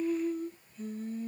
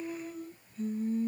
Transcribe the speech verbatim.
(no speech)